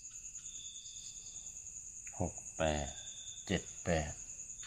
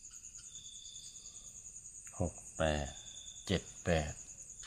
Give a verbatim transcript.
หกแปดเจ็ดแปด